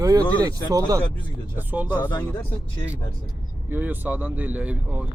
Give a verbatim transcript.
Yok yok direkt soldan. Düz gideceğiz. Soldan. Sağdan gidersen şeye gidersin. Yok yok sağdan değil ya. O